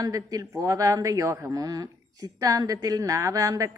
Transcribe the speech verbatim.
சித்தாந்தத்தில் போதாந்த யோகமும் சித்தாந்தத்தில் நாதாந்த